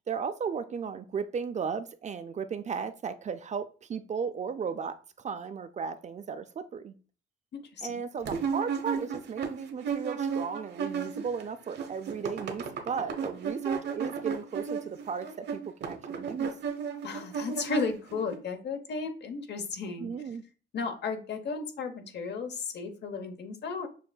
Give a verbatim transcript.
They're also working on gripping gloves and gripping pads that could help people or robots climb or grab things that are slippery. Interesting. And so the hard part is just making these materials strong and reusable enough for everyday use, but the research is getting closer to the products that people can actually use. Oh, that's really cool. Gecko tape? Interesting. Mm. Now, are gecko inspired materials safe for living things though?